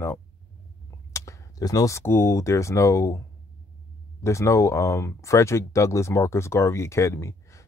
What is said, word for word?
No, there's no school. There's no, there's no um, Frederick Douglass Marcus Garvey Academy.